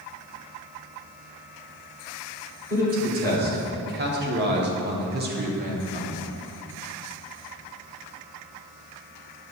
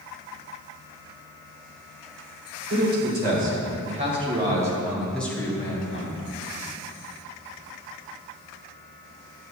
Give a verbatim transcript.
Put it to the test and cast your eyes upon the history of mankind.